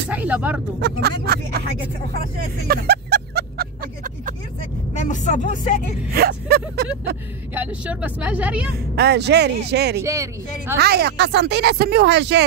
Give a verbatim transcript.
سايله برضه كمان في حاجات اخرى سايله حاجات كتير ما الصابون سائل يعني الشوربه اسمها جاريه؟ اه جاري جاري جاري هاي قسنطينه سميوها جاري.